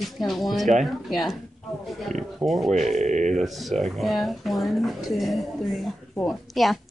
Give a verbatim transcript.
Count one. This guy? Yeah. Three, four. Wait a second. Yeah, one, two, three, four. Yeah.